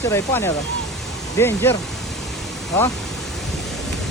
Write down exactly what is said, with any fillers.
आहे पाण्याला डेंजर हा